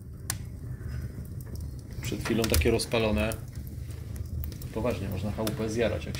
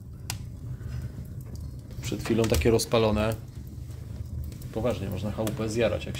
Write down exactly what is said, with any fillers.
Przed chwilą takie rozpalone. Poważnie, można chałupę zjarać, jak się